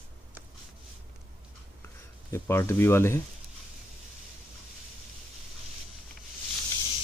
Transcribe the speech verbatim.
ये part B वाले हैं।